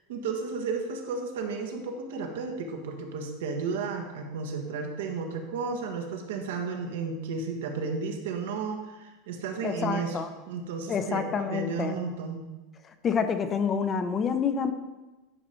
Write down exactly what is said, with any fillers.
Entonces, hacer estas cosas también es un poco terapéutico, porque, pues, te ayuda a a concentrarte en otra cosa, no estás pensando en en que si te aprendiste o no, estás en en eso. Exacto, Entonces, me me ayuda un exactamente. montón. Fíjate que tengo una muy amiga